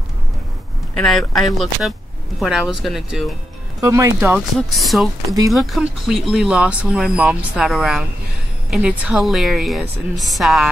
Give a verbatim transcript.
And I, I looked up what I was gonna do. But my dogs look so, they look completely lost when my mom's not around. And it's hilarious and sad.